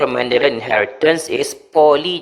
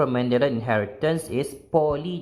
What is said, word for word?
Mendelian inheritance is poly